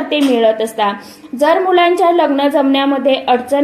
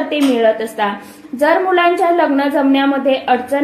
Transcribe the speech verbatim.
ते मिळत असतात। जर मुलांच्या लग्न जमण्यामध्ये अडचण